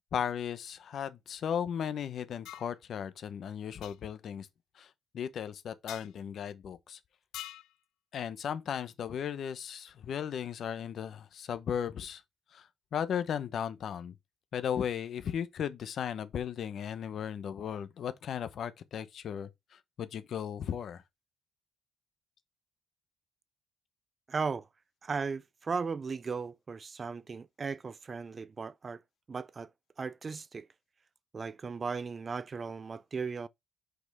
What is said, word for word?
Paris had so many hidden courtyards and unusual buildings details that aren't in guidebooks. And sometimes the weirdest buildings are in the suburbs rather than downtown. By the way, if you could design a building anywhere in the world, what kind of architecture would you go for? Oh, I probably go for something eco-friendly but art but art- artistic, like combining natural material